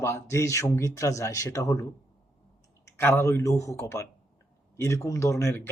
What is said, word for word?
বা যে সঙ্গীতটা যায় সেটা হলো কারারই লৌহ কপাট, এরকম ধরনের